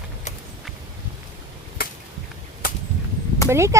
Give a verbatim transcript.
Balik ka.